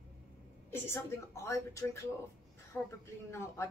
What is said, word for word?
Is it something I would drink a lot of? Probably not. I